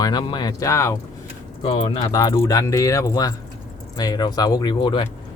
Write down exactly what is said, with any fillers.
นะแม่เจ้าก็หน้าตาดูดันดีนะผมว่าในเราสาวกรีโวด้วย